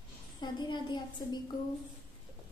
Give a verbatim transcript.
राधे राधे आप सभी को।